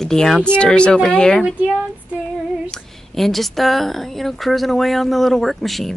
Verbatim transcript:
The Deonsters over here. With Deonsters. And just, uh, you know, cruising away on the little work machine.